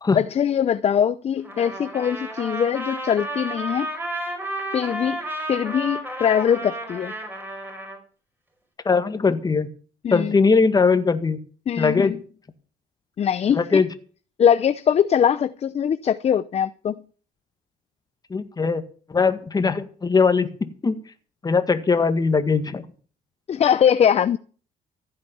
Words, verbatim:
अच्छा ये बताओ कि ऐसी कौन सी चीज है जो चलती नहीं है फिर भी फिर भी ट्रैवल करती है। ट्रैवल करती है। हम्म। चलती नहीं है लेकिन ट्रैवल करती है। हम्म। हम्म। लगेज। नहीं। लगेज। लगेज को भी चला सकते हो, उसमें भी चक्के होते हैं अब तो। ठीक है। मैं बिना ये वाली बिना चक्के वाली लगेज। अरे यार।